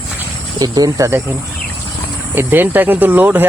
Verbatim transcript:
এই ড্রেনটা দেখেন, এই ড্রেনটা কিন্তু লোড হয়ে